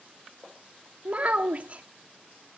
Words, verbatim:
Mouth.